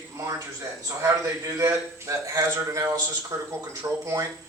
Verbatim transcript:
monitors that. And so how do they do that? That hazard analysis critical control point